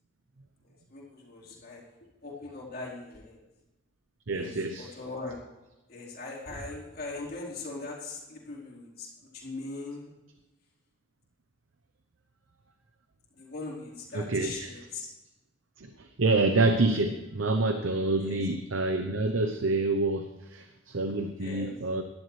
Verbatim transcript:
Yes, Mingles was like popping up that year. Yes, Yes, yes. Culture One. Yes, I I I enjoyed the song. That's Slippery with which mean the one with that Okay. T-shirt. Yeah, that t-shirt. Mama told Yes, me I never say what seventy yes. five.